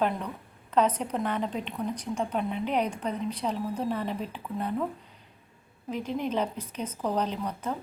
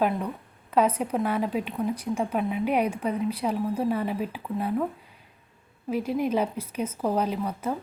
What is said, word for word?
పండు, కాసేపు నానబెట్టుకున్న చింతపండు అండి. ఐదు పది నిమిషాల ముందు నానబెట్టుకున్నాను. వీటిని ఇలా పిసికేసుకోవాలి మొత్తం.